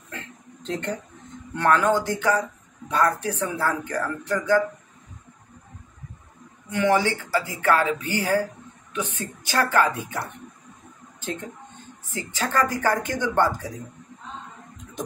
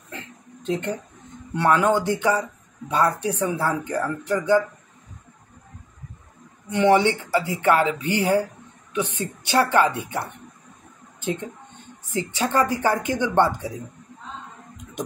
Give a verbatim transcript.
ठीक है। मानव अधिकार भारतीय संविधान के अंतर्गत मौलिक अधिकार भी है। तो शिक्षा का अधिकार, ठीक है, शिक्षा का अधिकार की अगर बात करें तो